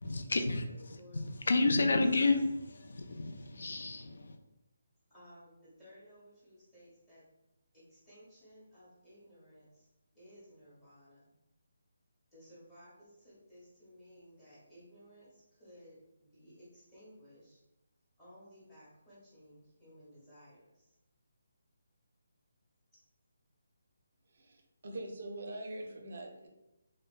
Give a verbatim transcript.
Can, can you say that again? Um, the third noble truth states that extinction of ignorance is nirvana. The survivors took this to mean that ignorance could be extinguished only by quenching human desires. Okay, so what I heard from that